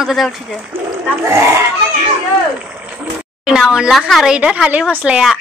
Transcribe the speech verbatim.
गोजा उठिदो ना अनला खारैदो थालिर फस्लाया